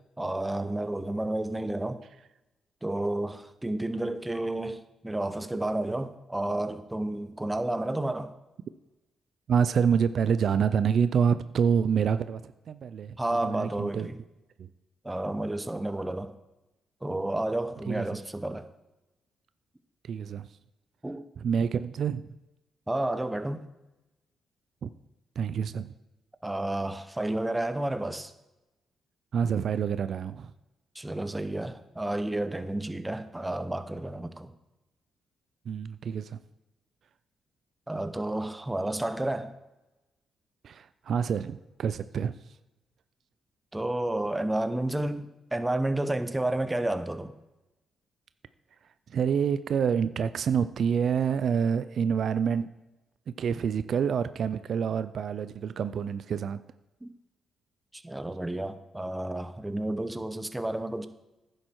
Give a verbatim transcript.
और मैं roll number wise नहीं ले रहा हूँ। तो तीन तीन करके मेरे ऑफिस के बाहर आ जाओ। और तुम, कुणाल नाम है ना तुम्हारा? हाँ सर, मुझे पहले जाना था ना कि, तो आप तो मेरा करवा सकते हैं पहले, क्योंकि हाँ, मैंने बात एक हो गई थी। इंटरव्यू। अ, मुझे सर ने बोला था। तो आ जाओ, तुम ही ठीक आ है जाओ सर। सबसे पहले। ठीक है सर, मैं क्या सर? हाँ, आ जाओ, बैठो। Thank you sir. Uh, file वगैरह है तुम्हारे पास? हाँ सर, फाइल वगैरह लाया हूँ। चलो सही है। आ, ये अटेंडेंस शीट है, आ, मार्क कर देना खुद को। हम्म, ठीक है सर। आ, तो वाला स्टार्ट करें? हाँ सर, कर सकते हैं। तो एनवायरमेंटल एनवायरमेंटल साइंस के बारे में क्या जानते हो तुम? सर, ये एक इंट्रैक्शन होती है इन्वायरमेंट के फिजिकल और केमिकल और बायोलॉजिकल कंपोनेंट्स के साथ। चलो बढ़िया। रिन्यूएबल सोर्सेज के बारे में कुछ?